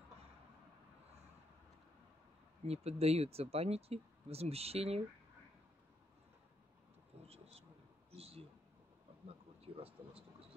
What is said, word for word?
Не поддаются панике, возмущению. Получается, смотри, везде одна квартира осталась только здесь.